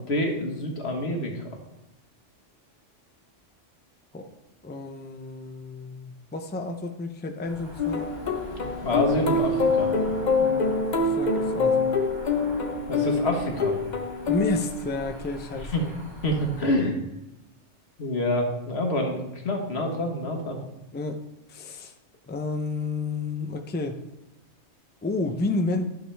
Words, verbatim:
D. Südamerika. Oh, ähm, was war Antwortmöglichkeit eins und zwei? Asien und Afrika. Ich sag Asien. Es ist Afrika. Mist, ja, okay, scheiße. Ja, aber knapp, nah dran, nah dran. Ja. Ähm, okay. Oh, wie nennt